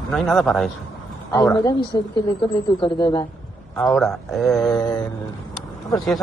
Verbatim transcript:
No hay nada para eso. Ahora. Aymara Vicente, récord de tu Córdoba. Ahora, eh... a ver si es